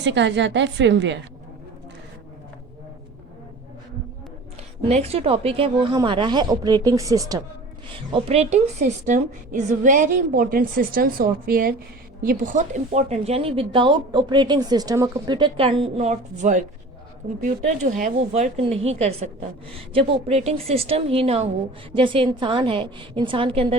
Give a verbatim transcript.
इसे कहा जाता है फर्मवेयर। नेक्स्ट जो टॉपिक है वो हमारा है operating system. Operating system is very important system software. ये बहुत इंपॉर्टेंट, यानी without operating system a computer can not work. Computer जो है वो वर्क नहीं कर सकता जब ऑपरेटिंग सिस्टम ही ना हो। जैसे इंसान है, इंसान के अंदर